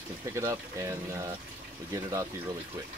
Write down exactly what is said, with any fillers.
You can pick it up and uh, we'll get it out to you really quick.